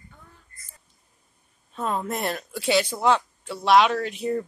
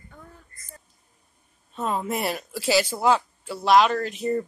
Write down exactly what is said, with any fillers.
Oh man, okay, it's a lot louder in here.